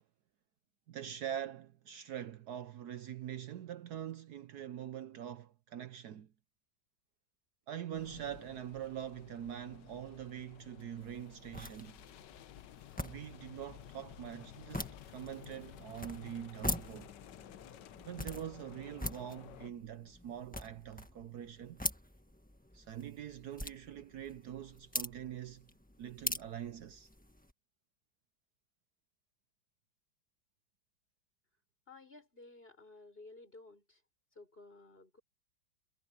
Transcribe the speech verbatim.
The shared shrug of resignation that turns into a moment of connection. I once shared an umbrella with a man all the way to the rain station. We did not talk much, just commented on the downpour. But there was a real warmth in that small act of cooperation. Sunny days don't usually create those spontaneous little alliances. Uh, yes, they uh, really don't. So, go,